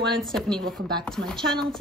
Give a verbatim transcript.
Everyone, it's Stephanie. Welcome back to my channel.